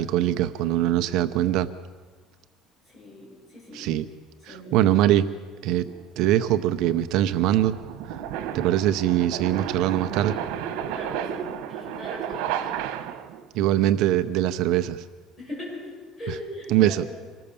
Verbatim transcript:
alcohólicas cuando uno no se da cuenta. Sí, sí, sí, Sí. son Bueno, muy... Mari, eh, te dejo porque me están llamando. ¿Te parece si seguimos charlando más tarde? Me parece. Disfruta de la cerveza. Igualmente de, de las cervezas. Un beso. Adiós.